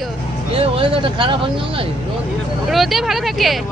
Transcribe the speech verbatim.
রোদে ভালো থাকে।